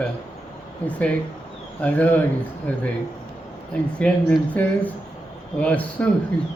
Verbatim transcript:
तिथे आढावा घेतला जाईल आणि त्यानंतरच वास्तव